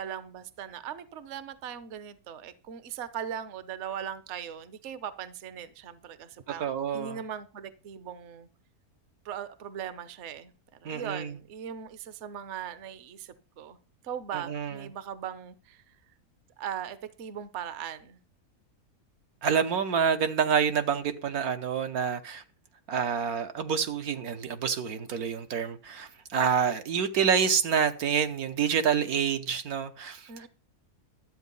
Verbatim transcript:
lang basta na, "Ah, may problema tayong ganito." Eh, kung isa ka lang o dalawa lang kayo, hindi kayo papansinin siyempre kasi parang hindi Totoo. naman kolektibong pro problema siya, eh. Pero yun, Mm. yun yung isa sa mga naiisip ko. Ikaw ba, may Mm. iba ka bang, ah, epektibong paraan? Alam mo maganda nga yung nabanggit mo na ano na, ah, abusuhin, hindi abusuhin tuloy yung term, ah, i-utilize natin yung digital age 'no. Mm.